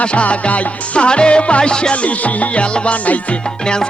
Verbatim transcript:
আশা গাই হারে বাসালি শিয়াল বানাইছে